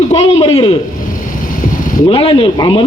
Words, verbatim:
கோபம் வருகிறது. உங்களால